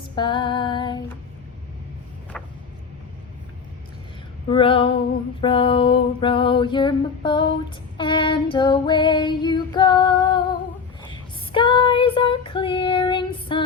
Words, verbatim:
by. Row, row, row your boat, and away you go. Skies are clearing, sun